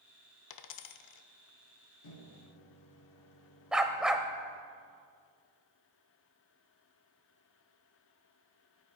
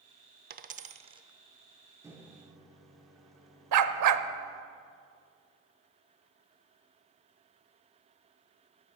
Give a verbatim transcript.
(no speech)